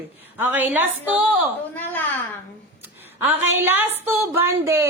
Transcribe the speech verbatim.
Okay, last two. Two na lang. Okay, last two, bande.